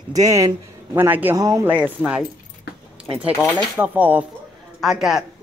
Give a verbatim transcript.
Then when I get home last night and take all that stuff off, I got